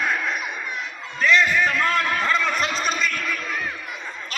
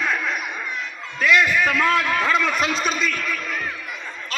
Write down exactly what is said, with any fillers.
देश, समाज, धर्म, संस्कृति